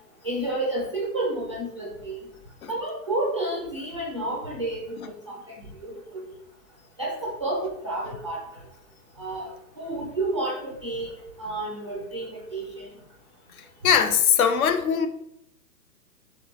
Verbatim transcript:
Enjoy the simple moments with me. Someone who turns even normal days into something beautiful. That's the perfect travel partner. Uh, who would you want to take on your dream vacation? Yeah, someone who